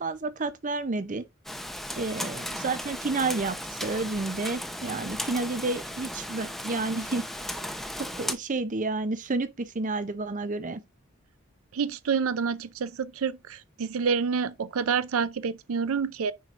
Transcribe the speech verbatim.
fazla tat vermedi. Ee, zaten final yaptı önünde. Yani finali de hiç yani çok şeydi, yani sönük bir finaldi bana göre. Hiç duymadım açıkçası. Türk dizilerini o kadar takip etmiyorum ki.